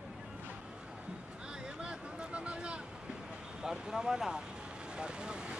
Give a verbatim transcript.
పడుతున్నామన్నా పడుతున్నాం